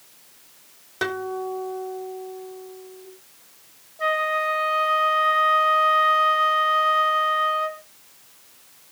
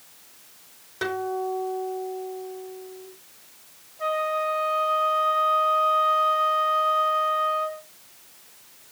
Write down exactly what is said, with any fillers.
(no speech)